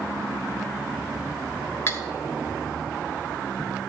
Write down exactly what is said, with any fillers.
(no speech)